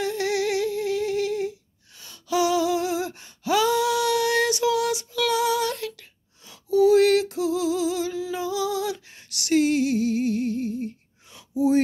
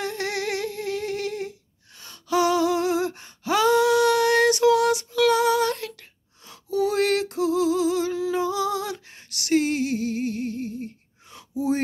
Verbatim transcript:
Our eyes was blind, we could not see. We